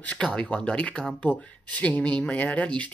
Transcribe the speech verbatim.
scavi quando eri il campo, semini in maniera realistica.